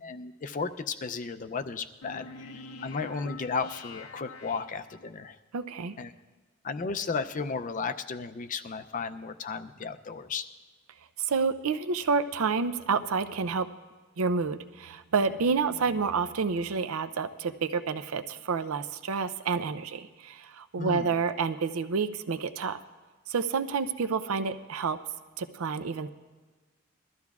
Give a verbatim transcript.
And if work gets busy or the weather's bad, I might only get out for a quick walk after dinner. Okay. And I notice that I feel more relaxed during weeks when I find more time to be outdoors. So, even short times outside can help your mood, but being outside more often usually adds up to bigger benefits for less stress and energy. Hmm. Weather and busy weeks make it tough. So, sometimes people find it helps to plan even